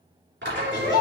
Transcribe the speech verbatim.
(no speech)